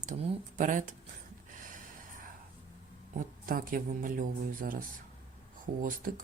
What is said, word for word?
Тому вперед. От так я вимальовую зараз хвостик.